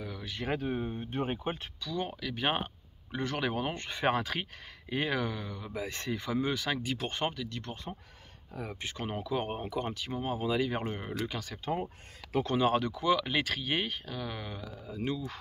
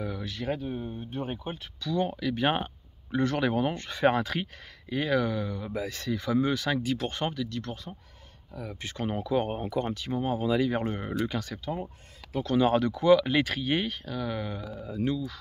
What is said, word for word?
euh, je dirais de, de récolte pour eh bien, le jour des vendanges faire un tri et euh, bah, ces fameux cinq à dix pour cent, peut-être dix pour cent, euh, puisqu'on a encore, encore un petit moment avant d'aller vers le, le quinze septembre. Donc on aura de quoi les trier. Euh, nous,